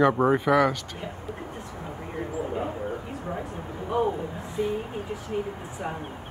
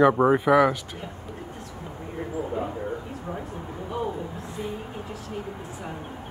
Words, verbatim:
Up very fast. Yeah, look at this one over here. He's rising. Oh, see, he just needed the sun.